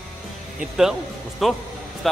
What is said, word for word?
Então, gostou?